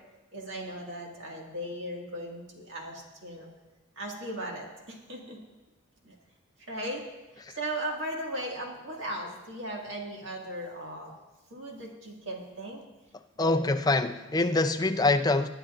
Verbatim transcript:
because I know that uh, they are going to ask to ask me about it. Right? So, uh, by the way, um, what else? Do you have any other uh, food that you can think that Okay, fine. In the sweet items,